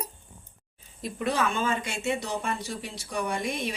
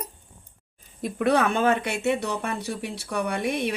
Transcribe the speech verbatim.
ఇప్పుడు అమ్మవారికి అయితే ధూపాన్ని చూపించుకోవాలి.